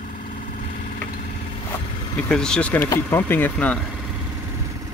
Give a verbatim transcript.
because it's just going to keep pumping if not.